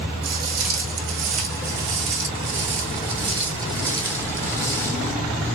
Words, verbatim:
(no speech)